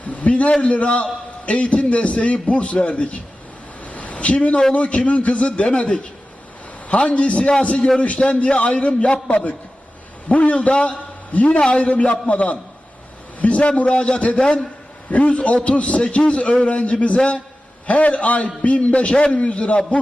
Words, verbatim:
Biner lira eğitim desteği burs verdik. Kimin oğlu kimin kızı demedik. Hangi siyasi görüşten diye ayrım yapmadık. Bu yılda yine ayrım yapmadan bize müracaat eden yüz otuz sekiz öğrencimize her ay bin beşer yüz lira burs